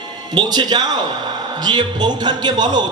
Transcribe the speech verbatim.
বলছে যাও গিয়ে বৌঠানকে বলো